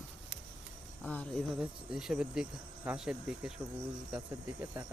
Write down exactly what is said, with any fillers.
আর এইভাবে এসবের দিক, ঘাসের দিকে, সবুজ গাছের দিকে তাকা।